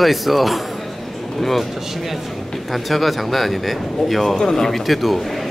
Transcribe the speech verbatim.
있어. 뭐 단차가 장난 아니네. 어, 이야, 이 밑에도